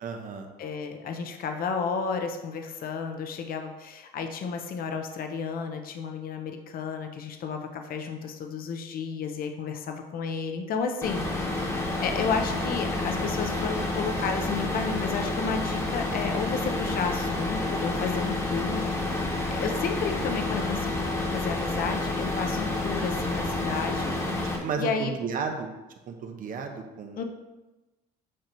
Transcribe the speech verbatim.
Aham. Eh, a gente ficava horas conversando, chegava aí tinha uma senhora australiana, tinha uma menina americana que a gente tomava café juntas todos os dias, e aí conversava com ele. Então assim, eh, eu acho que as pessoas foram colocadas no meu caminho, mas eu acho que uma dica é ou você puxar assunto ou fazer um tour. Eu sempre também quando eu consigo fazer amizade, eu faço um tour, assim, na cidade, Mas e um tour aí guiado? Tipo um tour guiado com Hum.